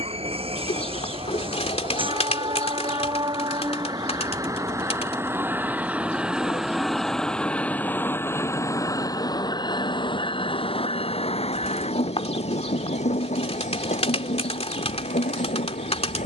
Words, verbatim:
(no speech)